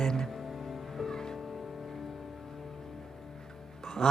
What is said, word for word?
Bye.